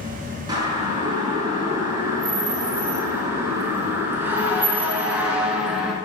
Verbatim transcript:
(no speech)